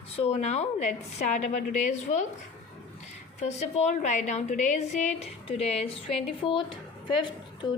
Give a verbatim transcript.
So now let's start our today's work. First of all, write down today's date. Today is twenty-fourth, fifth, two